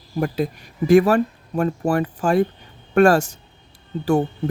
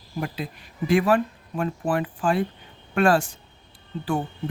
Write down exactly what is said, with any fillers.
बटे we one one point five plus दो